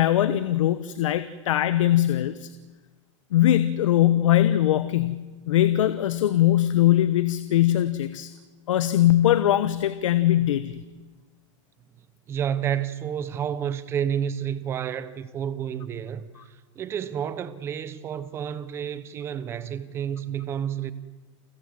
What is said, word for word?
travel in groups like tie themselves with rope while walking. Vehicles also move slowly with special checks. A simple wrong step can be deadly. Yeah, that shows how much training is required before going there. It is not a place for fun trips, even basic things becomes risky.